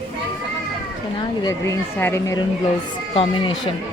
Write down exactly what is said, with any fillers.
ಚೆನ್ನಾಗಿದೆ green sari maroon blouse combination.